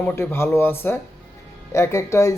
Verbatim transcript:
মোটামুটি ভালো আছে। এক একটা